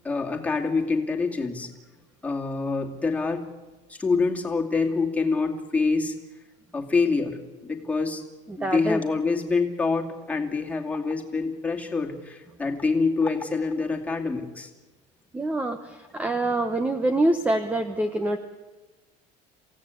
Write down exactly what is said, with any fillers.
uh, academic intelligence. Uh, there are students out there who cannot face a failure because they That is have always been taught and they have always been pressured that they need to excel in their academics. yeah. Uh, when you when you said that they cannot